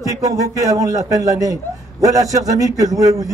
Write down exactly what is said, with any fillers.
été convoqué avant la fin de l'année. Voilà, chers amis, que je voulais vous dire.